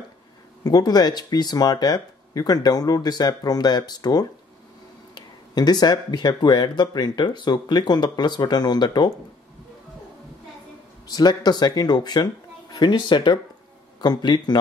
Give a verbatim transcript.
go to the H P Smart App. You can download this app from the App Store. In this app we have to add the printer, so click on the plus button on the top. Select the second option, Finish Setup Complete Now.